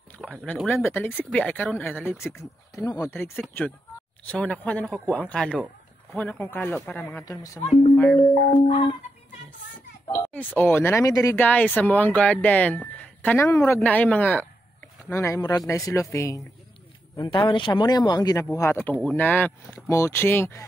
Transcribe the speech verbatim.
Ulan-ulan ba taligsik ba ay karon ay taligsik tinuod taligsik jud. So nakuha na nako kuha ang kalo. Kuha na kong kalo para mga doon mo sa mga farm. Yes. Guys, oh, nanami diri guys sa muang garden. Kanang murag na ay mga nang naay murag na ay cellophane. Untawan na siya mo na mo ang ginabuhat atong una mulching.